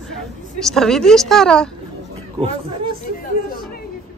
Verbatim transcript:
Šta vidiš, Tara? Koliko?